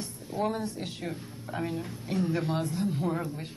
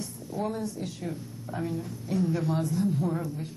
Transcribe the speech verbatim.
Women's issue, I mean, in the Muslim world, which